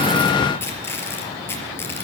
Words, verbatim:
(no speech)